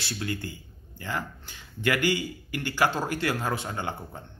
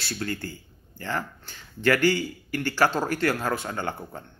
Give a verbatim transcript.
flexibility. Ya, jadi indikator itu yang harus Anda lakukan.